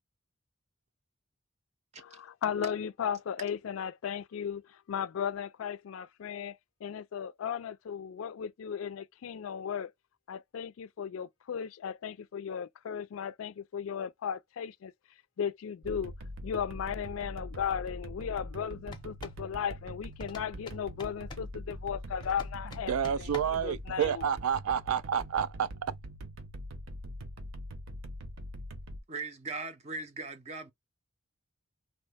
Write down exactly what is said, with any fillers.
I love you, Apostle Ace, and I thank you, my brother in Christ, my friend. And it's an honor to work with you in the kingdom work. I thank you for your push. I thank you for your encouragement. I thank you for your impartations that you do. You're a mighty man of God, and we are brothers and sisters for life, and we cannot get no brother and sister divorce because I'm not happy. That's right. Praise God, praise God. God